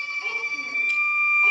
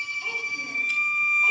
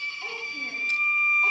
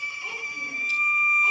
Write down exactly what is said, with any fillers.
(no speech)